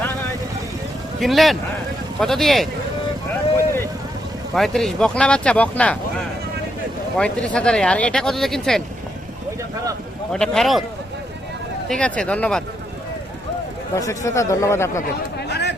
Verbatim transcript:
কিনলেন কত দিয়ে? পঁয়ত্রিশ। বকনা বাচ্চা, বকনা পঁয়ত্রিশ হাজারে। আর এটা কত দিয়ে কিনছেন? ওটা ফেরত। ঠিক আছে, ধন্যবাদ দর্শক শ্রোতা, ধন্যবাদ আপনাদের।